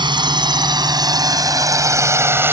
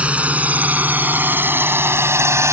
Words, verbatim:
(no speech)